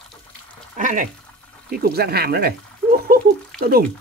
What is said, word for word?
À này, cái cục răng hàm đó này, to đùng.